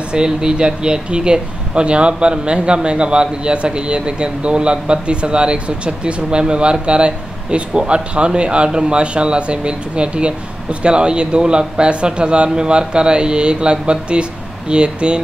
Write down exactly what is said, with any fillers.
Cell दी जाती है, ठीक है। और यहाँ पर महंगा महंगा वर्क, जैसा कि ये देखें दो लाख बत्तीस हज़ार एक सौ छत्तीस रुपये में वर्क कर रहा है। इसको अट्ठानवे आर्डर माशाल्लाह से मिल चुके हैं, ठीक है। उसके अलावा ये दो लाख पैंसठ हज़ार में वर्क कर रहा है, ये एक लाख बत्तीस, ये तीन